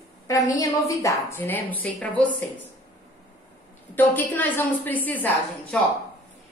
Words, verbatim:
Para mim é novidade, né? Não sei para vocês. Então, o que que nós vamos precisar, gente? Ó,